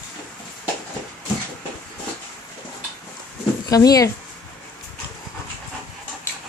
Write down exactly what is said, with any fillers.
Come here.